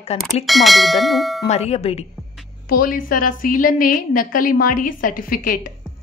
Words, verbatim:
Icon click ಮಾಡುವುದನ್ನು ಮರೆಯಬೇಡಿ. ಪೊಲೀಸರ ಸೀಲನ್ನೇ ನಕಲಿ ಮಾಡಿ ಸರ್ಟಿಫಿಕೇಟ್